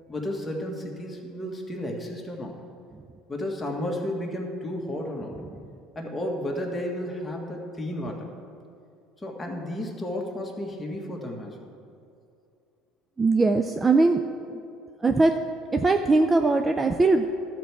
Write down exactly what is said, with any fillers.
whether certain cities will still exist or not, whether summers will become too hot or not, and or whether they will have the clean water. So, and these thoughts must be heavy for them as well. Yes, I mean, if I if I think about it, I feel